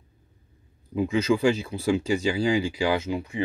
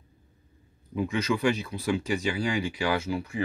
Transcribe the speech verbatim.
Donc le chauffage il consomme quasi rien et l'éclairage non plus.